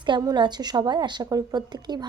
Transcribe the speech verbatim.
কেমন আছো সবাই? আশা করি প্রত্যেকেই